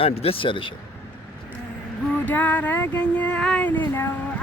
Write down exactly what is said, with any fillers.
አንድ ደስ ያለሽ ጉድ አረገኝ አይልለው